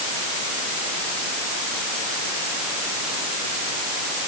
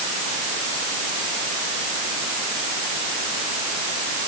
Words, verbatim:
(no speech)